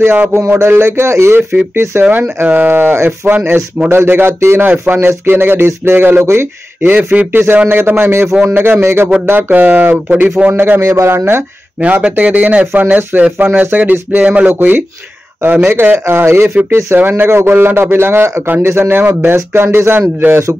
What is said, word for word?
आप मॉडल लेके ए fifty seven F one S model देखा तीन एफ वन एस के डिस्प्ले का लोग ए फिफ्टी सेवन ने तमा मे फोन ने मेक पोड्डा पोडी फोन ने मे බලන්න මෙහා පැත්තේ තියෙන F one S F one S එක ඩිස්ප්ලේ එකම ලොකුයි මේක ए फिफ्टी सेवन එක ඔයගොල්ලන්ට අපි ළඟ කන්ඩිෂන් එකම බෙස්ට් කන්ඩිෂන්